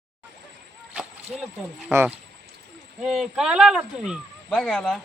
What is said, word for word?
हा काय आला तुम्ही बघायला